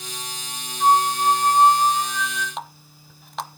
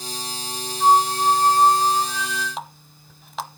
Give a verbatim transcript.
(no speech)